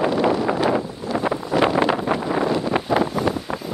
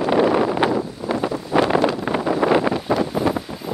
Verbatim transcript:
(no speech)